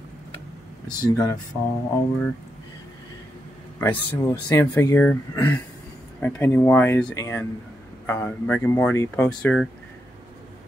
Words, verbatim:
This is gonna fall over. My little Sam figure, my Pennywise and uh, Rick and Morty poster.